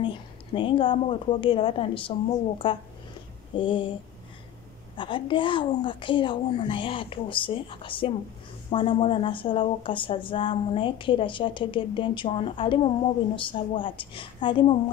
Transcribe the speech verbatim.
naye nga abamu bwe twogera batandise omubuuka. Abadde awo nga Keira wuuno naye atuuse akasimu mwana muwala n'asalawo kasazaamu, naye Keira kyategedde nti ono ali mu mubinusa bw'ati ali mu